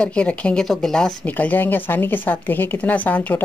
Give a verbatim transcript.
करके रखेंगे तो गिलास निकल जाएंगे आसानी के साथ। देखिए कितना आसान छोटा